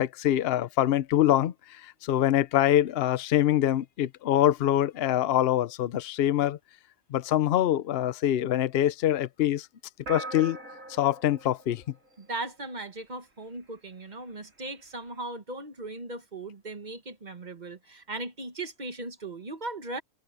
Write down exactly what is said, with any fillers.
like say uh, ferment too long. So when I tried uh, streaming them, it overflowed uh, all over, so the streamer. But somehow, uh, see, when I tasted a piece, it was still soft and fluffy. That's the magic of home cooking, you know. Mistakes somehow don't ruin the food, they make it memorable. And it teaches patience too. You can't rush